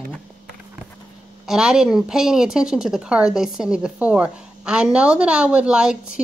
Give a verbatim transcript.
And I didn't pay any attention to the card they sent me before. I know that I would like to